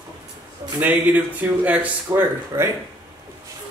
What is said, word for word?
negative two x squared, right?